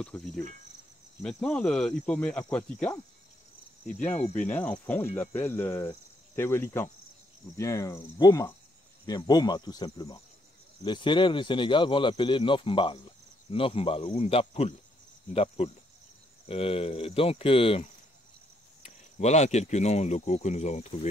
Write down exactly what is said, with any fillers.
autre vidéo. Maintenant, le Hypomée aquatica, eh bien, au Bénin, en fond, ils l'appellent euh, Tewelikan, ou bien Boma, ou bien Boma tout simplement. Les Sérères du Sénégal vont l'appeler Nofmbal, Nofmbal ou Ndapul. Ndapul. Euh, donc, euh, voilà quelques noms locaux que nous avons trouvés.